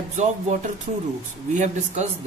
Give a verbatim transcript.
absorb water through roots. We have discussed